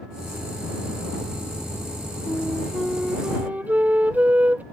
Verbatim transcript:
(no speech)